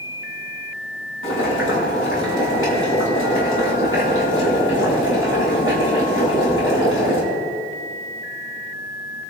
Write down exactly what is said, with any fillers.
(no speech)